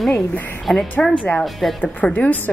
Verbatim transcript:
me. And it turns out that the producer